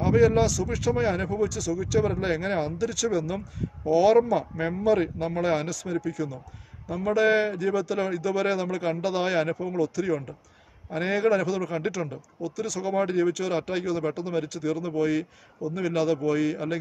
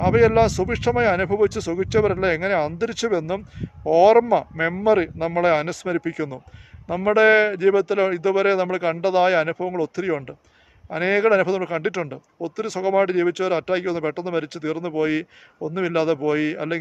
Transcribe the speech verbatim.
അവയെല്ലാം സുഭിക്ഷമായി അനുഭവിച്ച് സുഖിച്ചവരെല്ലാം എങ്ങനെ അന്തരിച്ചുവെന്നും ഓർമ്മ മെമ്മറി നമ്മളെ അനുസ്മരിപ്പിക്കുന്നു. നമ്മുടെ ജീവിതത്തിൽ ഇതുവരെ നമ്മൾ കണ്ടതായ അനുഭവങ്ങൾ ഒത്തിരിയുണ്ട്. അനേകം അനുഭവം നമ്മൾ കണ്ടിട്ടുണ്ട്. ഒത്തിരി സുഖമായിട്ട് ജീവിച്ചവർ അറ്റാക്ക് വന്ന് പെട്ടെന്ന് മരിച്ച് തീർന്നു പോയി, ഒന്നുമില്ലാതെ പോയി, അല്ലെങ്കിൽ